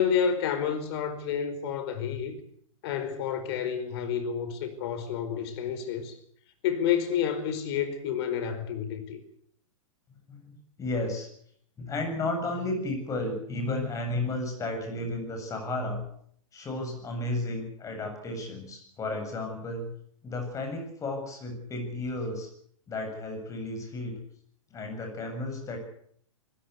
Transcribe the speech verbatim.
Their camels are trained for the heat and for carrying heavy loads across long distances. It makes me appreciate human adaptability. Yes, and not only people, even animals that live in the Sahara shows amazing adaptations. For example, the fennec fox with big ears that help release heat, and the camels that